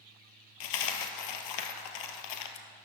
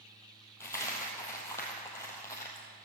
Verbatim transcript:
(no speech)